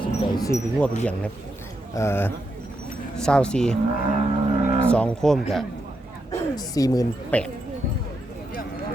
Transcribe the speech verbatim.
สนใจซื้อเป็นงัวเป็นเลี้ยงนะครับเอ่อซาวซีสองโคมกับสี่หมื่นแปด